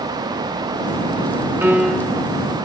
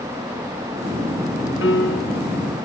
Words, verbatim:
(no speech)